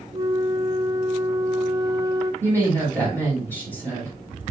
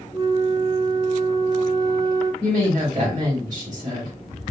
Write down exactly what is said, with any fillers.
You may have that many, she said.